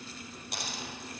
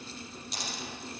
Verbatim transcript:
(no speech)